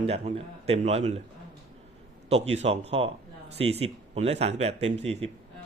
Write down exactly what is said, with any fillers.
บัญญัติพวกนี้เต็มร้อยหมดเลยตกอยู่สองข้อสี่สิบผมได้สามสิบแปดเต็มสี่สิบ